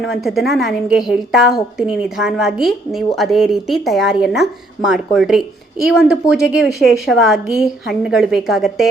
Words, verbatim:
ಅನ್ನುವಂಥದ್ದನ್ನು ನಾನು ನಿಮಗೆ ಹೇಳ್ತಾ ಹೋಗ್ತೀನಿ ನಿಧಾನವಾಗಿ. ನೀವು ಅದೇ ರೀತಿ ತಯಾರಿಯನ್ನು ಮಾಡಿಕೊಳ್ಳ್ರಿ. ಈ ಒಂದು ಪೂಜೆಗೆ ವಿಶೇಷವಾಗಿ ಹಣ್ಣುಗಳು ಬೇಕಾಗತ್ತೆ.